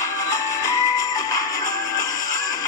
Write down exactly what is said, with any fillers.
(no speech)